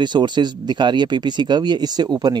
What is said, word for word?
resources दिखा रही है पीपीसी कर्व, ये इससे ऊपर नहीं